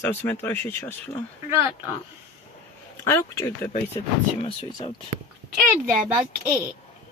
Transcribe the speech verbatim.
წავს მეტროში ჩასვლა. რატო? არა გჭირდება ისეთ იმას ვიზავთ. გჭირდება კი.